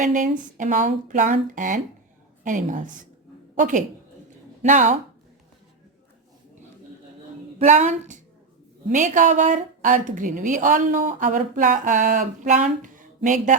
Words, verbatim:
dependence among plant and animals. Okay, now plant make our earth green. We all know our pla- uh, plant make the